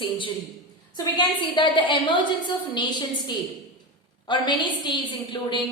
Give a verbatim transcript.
century. So we can see that the emergence of nation state or many states including